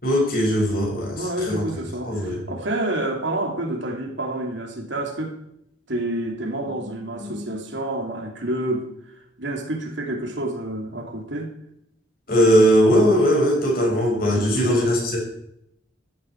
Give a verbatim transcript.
Ok, je vois. Ouais, c'est Ouais, très donc c'est ça. intéressant. Ouais. Après, euh, parlons un peu de ta vie pendant l'université. Est-ce que tu es, membre dans une association, un club? Bien, est-ce que tu fais quelque chose euh, à côté? Euh, ouais, ouais, ouais, ouais, totalement. Bah, je suis dans une association.